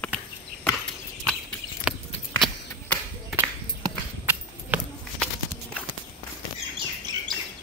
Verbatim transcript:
(no speech)